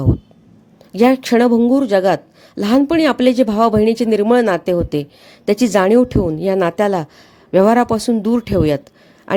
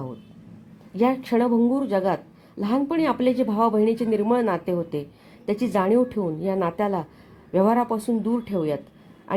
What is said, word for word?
आहोत. या क्षणभंगूर जगात लहानपणी आपले जे भावा बहिणीचे निर्मळ नाते होते त्याची जाणीव ठेवून या नात्याला व्यवहारापासून दूर ठेवूयात